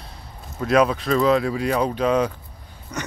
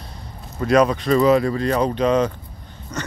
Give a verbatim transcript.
with the other crew earlier with the old uh,